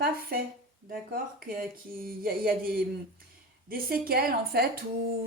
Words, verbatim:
pas fait, d'accord, qu'il y a, il y a des, des séquelles en fait, où